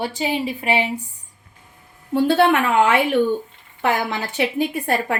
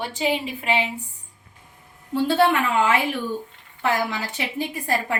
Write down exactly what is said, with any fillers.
వచ్చేయండి ఫ్రెండ్స్. ముందుగా మనం ఆయిల్ మన చట్నీకి సరిపడ